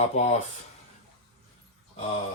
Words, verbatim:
top off uh,